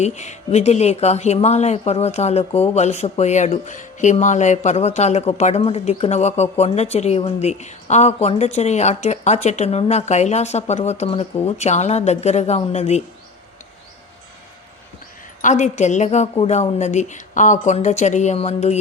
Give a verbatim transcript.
విధి లేక హిమాలయ పర్వతాలకు వలసపోయాడు. హిమాలయ పర్వతాలకు పడమట దిక్కున ఒక కొండ చెరి ఉంది. ఆ కొండ చెరి ఆ చెట్టునున్న కైలాస పర్వతమునకు చాలా దగ్గరగా ఉన్నది. అది తెల్లగా కూడా ఉన్నది. ఆ కొండ చర్య మందు